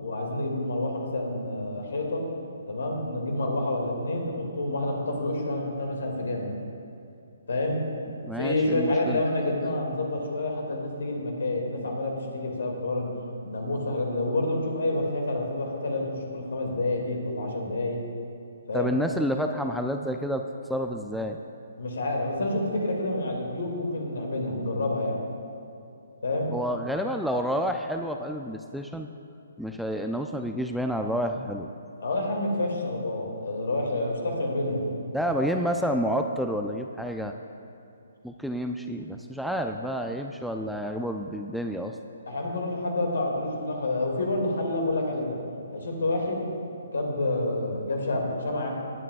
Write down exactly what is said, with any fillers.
وعايزين نجيب مروحه مثلا حيطه، تمام، نجيب مروحه ولا اتنين نحطهم واحده نحطها في الوش وواحده نحطها مثلا في جنب، فاهم؟ في ماشي، إيه شويه حاجات كده المشكلة؟ احنا جبناها هنظبط شويه حتى الناس تيجي المكان، الناس عماله بتشتكي بسبب حوار الناموس وحاجات دي، وبرضه نشوف اي بخاخه لو في بخاخه لا تخش كل خمس دقائق دي كل عشر دقائق، طب فاهم؟ الناس اللي فاتحة محلات زي كده بتتصرف ازاي؟ مش عارف، بس انا شفت فكره كده من على اليوتيوب ممكن نعملها نجربها يعني، فاهم؟ هو غالبا لو الروائح حلوة في قلب بلاي ستيشن، مش هي... الناموس ما بيجيش باين على الروائح الحلوة. اول حاجه متفش شربات رايح مش هتعرف تعملها. لا، بجيب مثلا معطر ولا اجيب حاجة ممكن يمشي، بس مش عارف بقى يمشي ولا يعجبه الدنيا اصلا. احنا ممكن نروح لحد بتاع عطور نشوف لهم، وفي برضه حل اللي أنا بقول لك عليه ده، شفت واحد جاب جاب شمع شمعه